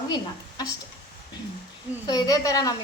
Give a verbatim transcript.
ವಿನ್ನ ಅಷ್ಟೆ. ಸೊ ಇದೇ ಥರ ನಮಗೆ